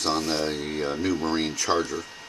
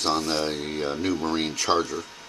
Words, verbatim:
on the uh, new Marine Charger.